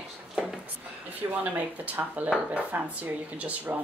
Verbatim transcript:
If you want to make the top a little bit fancier, you can just run